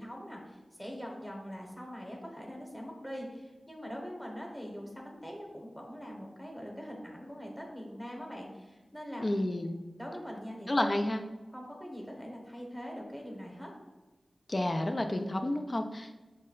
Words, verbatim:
thống nè, sẽ dần dần là sau này á, có thể là nó sẽ mất đi. Nhưng mà đối với mình á, thì dù sao bánh tét nó cũng vẫn là một cái, gọi là, cái hình ảnh của ngày Tết miền Nam á bạn. Nên là Ừm, đối với mình nha thì rất là hay ha. không không có cái gì có thể là thay thế được cái điều này hết. Chà, rất là truyền thống, đúng hông?